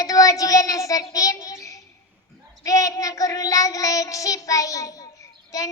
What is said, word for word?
ध्वज घेण्यासाठी प्रयत्न करू लागला एक शिपाई.